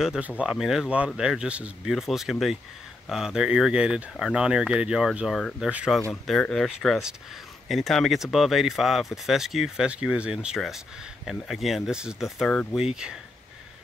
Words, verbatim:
There's a lot. I mean, there's a lot of. They're just as beautiful as can be. Uh, they're irrigated. Our non-irrigated yards are. They're struggling. They're they're stressed. Anytime it gets above eighty-five with fescue, fescue is in stress. And again, this is the third week.